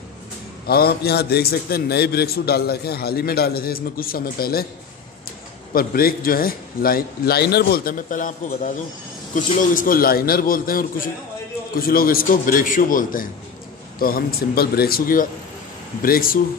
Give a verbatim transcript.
अब आप यहाँ देख सकते हैं नए ब्रेक शू डाल रखे हैं, हाल ही में डाले थे इसमें कुछ समय पहले। पर ब्रेक जो है लाइन लाइनर बोलते हैं, मैं पहले आपको बता दूं, कुछ लोग इसको लाइनर बोलते हैं और कुछ कुछ लोग इसको ब्रेक शू बोलते हैं। तो हम सिंपल ब्रेक शू की ब्रेक शू